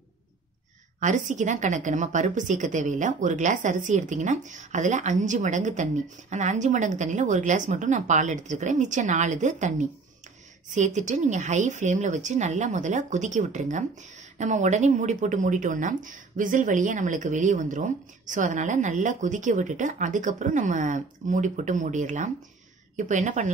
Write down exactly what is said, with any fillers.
அரிசிக்கு தான் கணக்கு, நம்ம பருப்பு சேர்க்க தேவையில்லை. ஒரு கிளாஸ் அரிசி எடுத்தீங்கன்னா அதுல அஞ்சு மடங்கு தண்ணி, அந்த அஞ்சு மடங்கு தண்ணியில ஒரு கிளாஸ் மட்டும் நான் பால் எடுத்துருக்கிறேன், மிச்சம் நாலு இது தண்ணி சேர்த்துட்டு நீங்க ஹை ஃப்ளேம்ல வச்சு நல்லா முதல்ல கொதிக்க விட்டுருங்க. நம்ம உடனே மூடி போட்டு மூடிட்டோம்னா விசில் வழியா நம்மளுக்கு வெளியே வந்துடும். ஸோ அதனால நல்லா கொதிக்க விட்டுட்டு அதுக்கப்புறம் நம்ம மூடி போட்டு மூடிடலாம். இப்போ என்ன பண்ணலாம்,